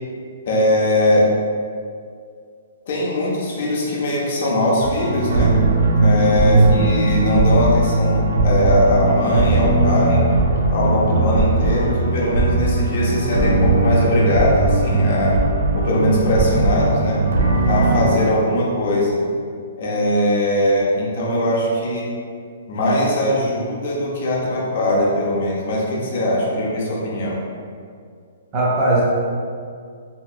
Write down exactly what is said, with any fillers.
É, tem muitos filhos que meio que são maus filhos, né? É, e não dão atenção, é, à mãe, ao pai, ao longo do ano inteiro, que pelo menos nesse dia se sentem um pouco mais obrigados, assim, a, ou pelo menos pressionados, né? A fazer alguma coisa. É, então eu acho que mais ajuda do que atrapalha, pelo menos. Mas o que que você acha? Queria ver sua opinião. Rapaz,